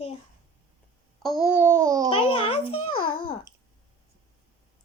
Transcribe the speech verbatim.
오. 빨리 하세요.